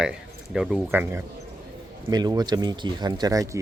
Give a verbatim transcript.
เดี๋ยวดูกันครับไม่รู้ว่าจะมีกี่คันจะได้กี่